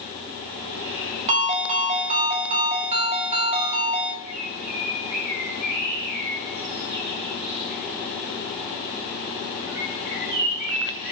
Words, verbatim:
(no speech)